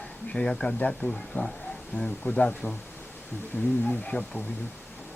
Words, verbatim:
Ще я кадету, куди-то, він мені все повів.